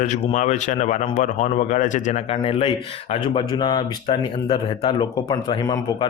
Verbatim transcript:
જ ગુમાવે છે અને વારંવાર હોર્ન વગાડે છે, જેના કારણે લઈ આજુબાજુના વિસ્તારની અંદર રહેતા લોકો પણ ત્રાહિમામ પોકાર